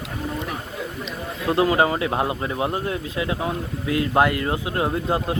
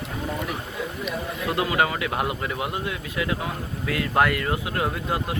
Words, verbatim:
শুধু মোটামুটি ভালো করে বলো যে বিষয়টা কেমন, বাইশ বছরের অভিজ্ঞতা